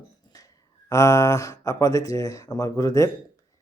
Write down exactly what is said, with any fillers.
আহ আপনাদের যে আমার গুরুদেব